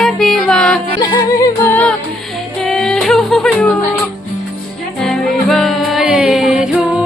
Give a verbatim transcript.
Happy birthday, happy birthday to you. Happy birthday to